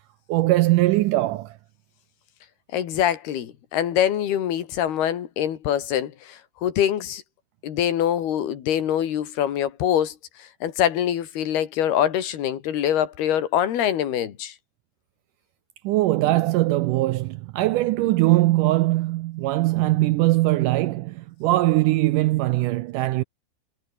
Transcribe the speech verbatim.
occasionally talk. Exactly. And then you meet someone in person who thinks they know who they know you from your posts, and suddenly you feel like you're auditioning to live up to your online image. Oh, that's uh, the worst. I went to Zoom call once and people were like, wow, you're even funnier than you.